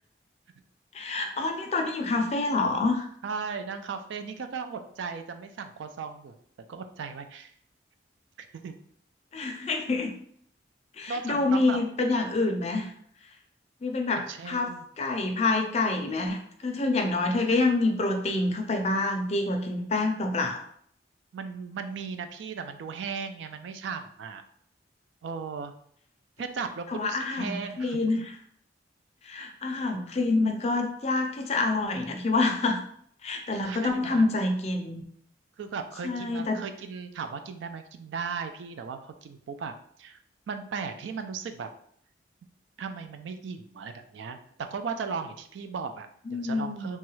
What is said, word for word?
อ๋อนี่ตอนนี้อยู่คาเฟ่เหรอใช่นั่งคาเฟ่นี่ก็ก็อดใจจะไม่สั่งครัวซองอยู่แต่ก็อดใจไว้ นอกจากดูมีนอกจากเป็นอย่างอื่นไหมมีเป็นแบบอย่างเช่นพัฟไก่พายไก่ไหมก็เธออย่างน้อยเธอก็ยังมีโปรตีนเข้าไปบ้างดีกว่ากินแป้งเปล่ามันมันมีนะพี่แต่มันดูแห้งไงมันไม่ฉ่ำอ่ะเออแค่จับแล้วๆเพราะก็รู้สึกว่าอาหารแห้ง คลีนอาหารคลีนมันก็ยากที่จะอร่อยนะพี่ว่าแต่เราก็ต้องใช่ไหม ทำใจกินคือแบบเคยใช่กินนะแต่เคยกินถามว่ากินได้ไหมกินได้พี่แต่ว่าพอกินปุ๊บอะมันแปลกที่มันรู้สึกแบบทำไมมันไม่อิ่มอะไรแบบเนี้ยแต่ก็ว่าจะลองอย่างที่พี่บอกอะอืเดี๋ยวจะลองเพิ่มม